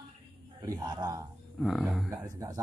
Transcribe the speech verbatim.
pelihara. Enggak enggak